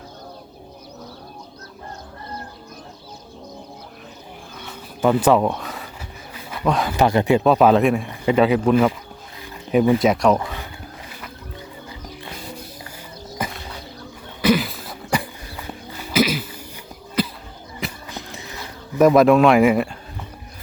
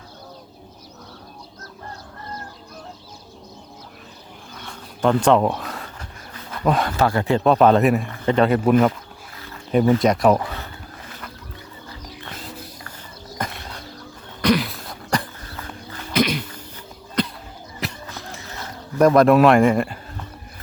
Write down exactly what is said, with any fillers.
ตอนเช้าว่าฝากกระเทียดพ่อฝากอะไรที่นี่ก็จะเฮ็ดบุญครับเฮ็ดบุญแจกเขาแต่บาดดงหน่อยเนี่ย